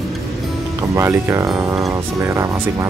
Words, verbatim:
kembali ke selera masing-masing.